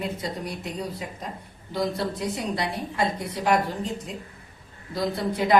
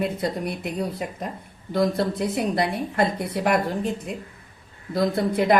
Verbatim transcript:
मिरच्या तुम्ही इथे घेऊ शकता. दोन चमचे शेंगदाणे हलकेसे भाजून घेतले. दोन चमचे डाळ